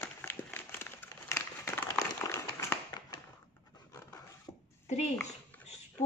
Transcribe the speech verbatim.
três